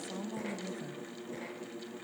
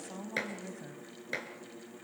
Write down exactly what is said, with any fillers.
Song on the River.